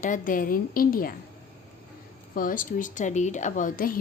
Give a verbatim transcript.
there in India. First, we studied about the